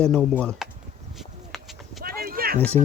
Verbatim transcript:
no ball. Racing